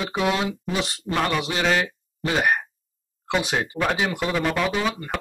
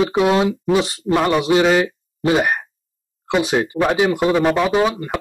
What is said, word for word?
بدكم نص معلقه صغيره ملح، خلصت. وبعدين بنخلطها مع بعضهم.